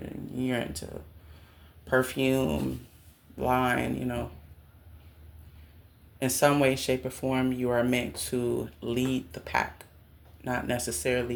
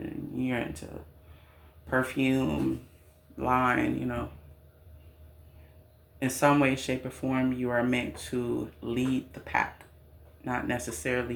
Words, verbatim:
you're into perfume line, you know, in some way, shape, or form, you are meant to lead the pack, not necessarily